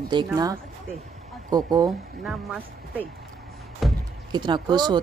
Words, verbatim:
देखना कोको नमस्ते कितना खुश होता